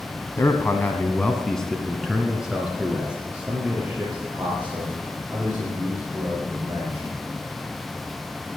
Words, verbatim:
Thereupon, having well feasted, they turned themselves to rest. Some of the ships oxen, others of youth,